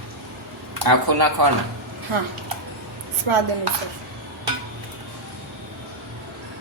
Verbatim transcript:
આખું નાખવાનું? હા, સ્વાદ અનુસાર.